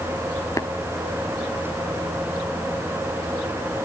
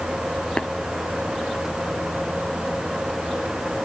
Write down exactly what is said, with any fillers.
(no speech)